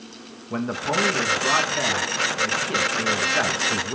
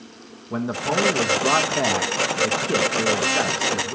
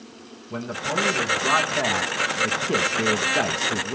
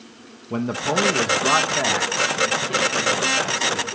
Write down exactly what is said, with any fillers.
When the pole was brought back, the ship gave sight.